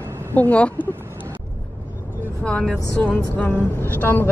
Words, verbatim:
Hunger. Wir fahren jetzt zu unserem Stammrennen.